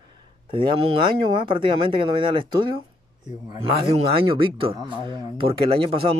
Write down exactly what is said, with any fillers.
Teníamos un año ¿va? prácticamente que no venía al estudio. Y un año, más de un año, Víctor. No, más de un año. Porque el año pasado